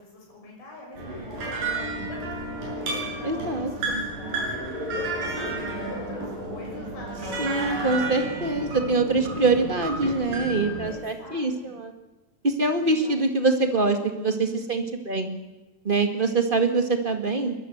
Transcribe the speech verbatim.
pessoas comentam, ah, é a mesma coisa. Exato. Sim, com certeza. Tem outras prioridades, né? E tá certíssima. E se é um vestido que você gosta, que você se sente bem, né? Que você sabe que você tá bem.